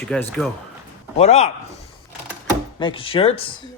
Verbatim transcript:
You guys go. What up? Making shirts?